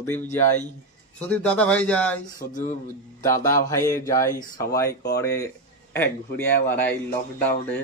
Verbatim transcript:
সুদীপ যাই, সুদীপ দাদা ভাই যাই, সুদীপ দাদা ভাই যাই, সবাই করে ঘুরিয়ে বেড়াই লকডাউনে।